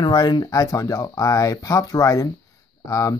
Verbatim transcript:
right in at Tondel. I popped right in. Um,